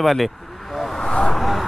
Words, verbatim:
वाले